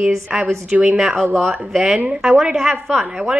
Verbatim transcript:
I was doing that a lot then. I wanted to have fun. I wanted